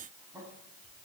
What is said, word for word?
(no speech)